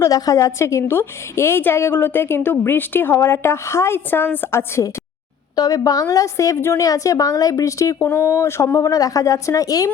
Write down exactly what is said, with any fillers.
দেখা যাচ্ছে কিন্তু এই জায়গাগুলোতে কিন্তু বৃষ্টি হওয়ার একটা হাই চান্স আছে। তবে বাংলা সেফ জোনে আছে, বাংলায় বৃষ্টির কোনো সম্ভাবনা দেখা যাচ্ছে না। এই